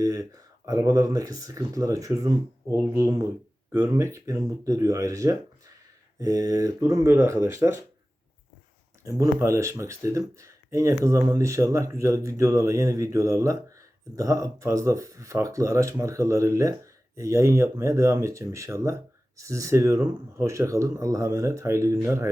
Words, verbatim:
e, arabalarındaki sıkıntılara çözüm olduğumu görmek beni mutlu ediyor ayrıca. E, durum böyle arkadaşlar. E, bunu paylaşmak istedim. En yakın zamanda inşallah güzel videolarla, yeni videolarla daha fazla farklı araç markalarıyla e, yayın yapmaya devam edeceğim inşallah. Sizi seviyorum. Hoşça kalın. Allah'a emanet. Hayırlı günler. Hayırlı